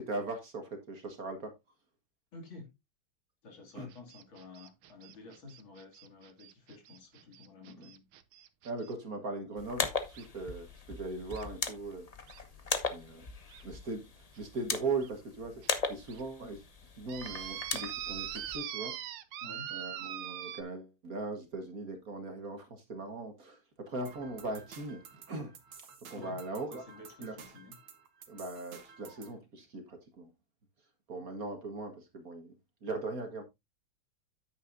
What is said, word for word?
C'était un Vars, en fait, chasseur alpin. Ok. La chasseur alpin, c'est encore un, un autre délire. Ça, ça m'aurait fait kiffer, je pense, tout le temps dans la montagne. Ah, mais quand tu m'as parlé de Grenoble, ensuite, euh, parce que j'allais le voir et tout. Euh, et, euh, mais c'était... Mais c'était drôle parce que tu vois, et souvent, bon, on est tout petit, tu vois, ouais. euh, au Canada, aux États-Unis, dès qu'on est arrivé en France, c'était marrant. La première fois, on va à Tignes, donc on va là-haut. Ça, c'est bête, là, bah, toute la saison, tu peux skier pratiquement. Bon, maintenant un peu moins parce que bon, il l'air de rien, regarde.